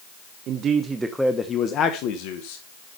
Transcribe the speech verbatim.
Indeed, he declared that he was actually Zeus,